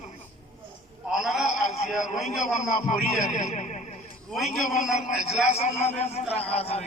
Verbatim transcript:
ওনারা আজিয়া রোহিঙ্গা বন্যা পড়িয়ে রোহিঙ্গা বন্যার এজলাস আমাদের হাজার